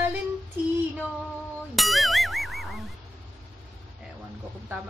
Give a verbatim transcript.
Valentino. Yeah. Ewan ko kung tama